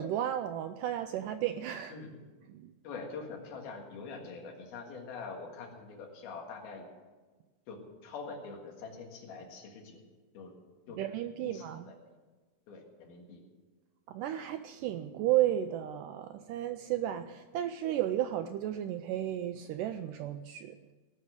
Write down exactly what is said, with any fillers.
很多啊，网王票价随他定。对，就是票价永远这个。你像现在我看他们这个票，大概就超稳定是三千七百七十九，就就人民币极其吗？稳定。对，人民币。啊，那还挺贵的，三千七百。但是有一个好处就是你可以随便什么时候去。